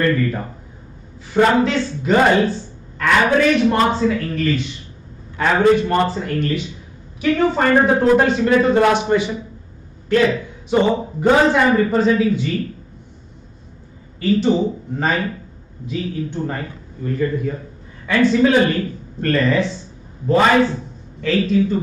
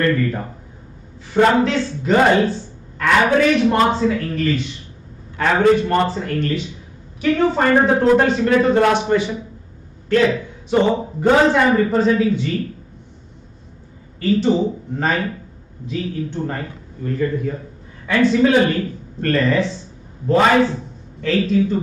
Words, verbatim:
data. From this girl's average marks in English, average marks in English, can you find out the total similar to the last question? Clear? So, girls I am representing G into nine, G into nine, you will get it here. And similarly, plus boys eight into